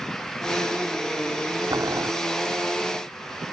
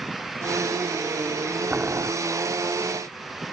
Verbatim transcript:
(no speech)